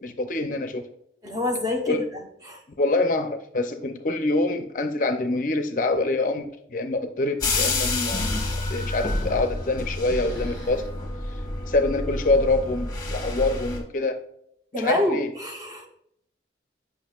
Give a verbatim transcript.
مش بطيء ان انا اشوفها. اللي هو ازاي كل كده؟ والله ما اعرف، بس كنت كل يوم انزل عند المدير استدعاء ولي امر، يا اما اتضرب يا اما مش عارف اقعد اتذنب شويه قدام الفصل بسبب ان انا كل شويه اضربهم واعورهم وكده، مش عارف كمان ليه.